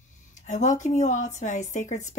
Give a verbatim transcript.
I welcome you all to my sacred space.